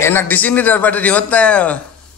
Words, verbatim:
Enak di sini daripada di hotel.